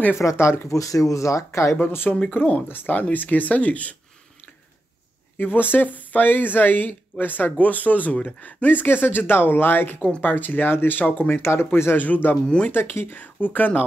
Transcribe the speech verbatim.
refratário que você usar caiba no seu micro-ondas, tá? Não esqueça disso. E você faz aí essa gostosura. Não esqueça de dar o like, compartilhar, deixar o comentário, pois ajuda muito aqui o canal.